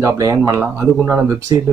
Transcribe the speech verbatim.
ஜாப்ல ஏர்ன் பண்ணலாம். அதுக்குண்டான வெப்சைட்